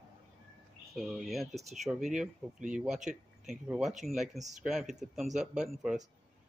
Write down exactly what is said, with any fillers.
So yeah, just a short video. Hopefully you watch it. Thank you for watching. Like and subscribe. Hit the thumbs up button for us.